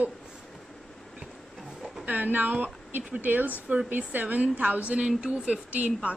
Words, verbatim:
Uh, now it retails for rupees seven thousand two hundred fifty in Pakistan.